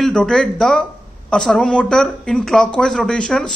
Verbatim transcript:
will rotate the a servo motor in clockwise rotation.